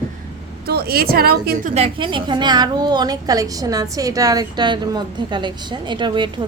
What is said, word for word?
তো এছাড়াও কিন্তু দেখেন এখানে আরও অনেক কালেকশন আছে। এটা আরেকটার মধ্যে কালেকশন, এটা ওয়েট